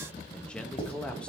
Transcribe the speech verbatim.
and gently collapse